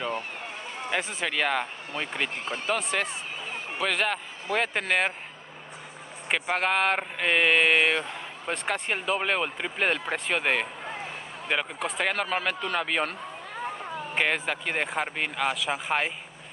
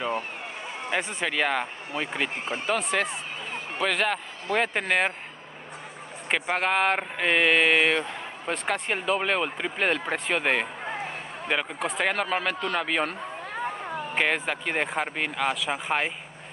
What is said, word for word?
Pero eso sería muy crítico. Entonces, pues ya voy a tener que pagar eh, pues casi el doble o el triple del precio de, de lo que costaría normalmente un avión, que es de aquí de Harbin a Shanghai.